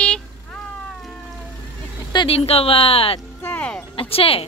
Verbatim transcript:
Kita din kawan. Aceh. Aceh.